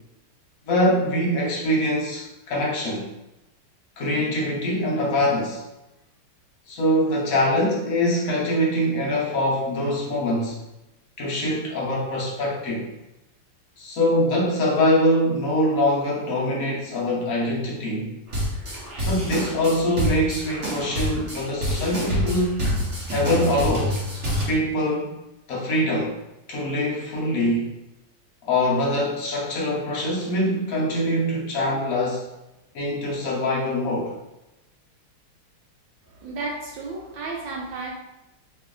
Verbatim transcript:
where we experience connection, creativity, and awareness. So, the challenge is cultivating enough of those moments to shift our perspective so that survival no longer dominates our identity. But this also makes me question whether society will ever allow people the freedom to live fully, or whether structural pressures will continue to channel us into survival mode. That's true. I sometimes